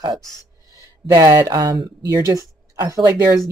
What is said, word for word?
Cups that um, you're just, I feel like there's